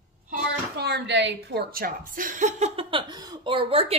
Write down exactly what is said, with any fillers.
hard farm day pork chops or working